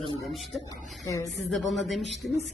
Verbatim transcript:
demiştim. Evet. Siz de bana demiştiniz